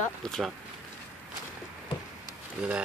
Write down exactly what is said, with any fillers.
こちら。でね。